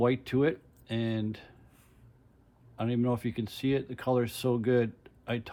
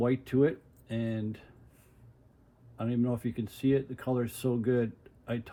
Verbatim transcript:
white to it, and I don't even know if you can see it. The color is so good. I